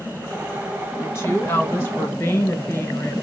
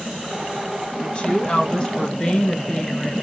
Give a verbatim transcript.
Shoot Elvis for being a theorist.